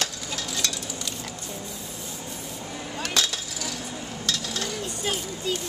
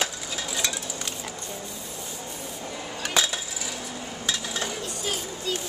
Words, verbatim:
Action.